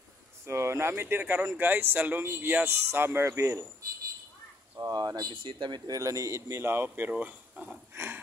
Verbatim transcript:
So nami dir karon guys sa Lumbia Somerville. Uh, nagbisita mi diri ni Idmilaw pero